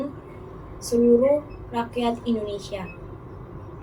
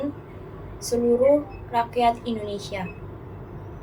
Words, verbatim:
seluruh rakyat Indonesia.